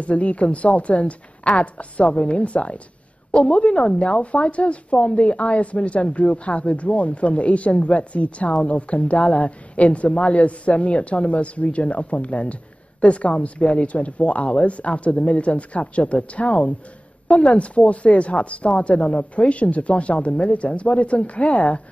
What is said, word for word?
the lead consultant at Sovereign Insight. Well, moving on now, fighters from the I S militant group have withdrawn from the ancient Red Sea town of Kandala in Somalia's semi-autonomous region of Puntland. This comes barely twenty-four hours after the militants captured the town. Puntland's forces had started an operation to flush out the militants, but it's unclear